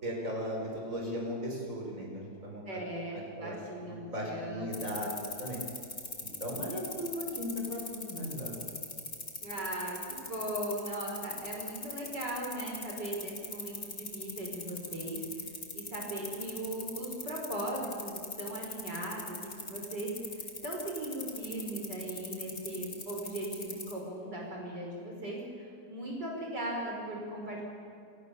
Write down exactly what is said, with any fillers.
ter aquela metodologia Montessori, né, que a gente vai montar É, vaquinha no vaquinha, chão. exato, exatamente. Então vai dar tudo prontinho, preparadinho, né, cara. Ah, que bom! Nossa, é muito legal, né, saber desse momento de vida de vocês e saber que o- os propósitos estão alinhados, que vocês estão seguindo firmes aí nesse objetivo em comum da família de vocês. Muito obrigada por compartilhar